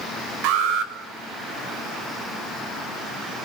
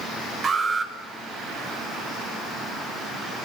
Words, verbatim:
(no speech)